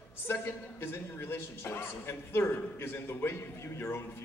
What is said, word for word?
Second is in your relationships. And third is in the way you view your own future.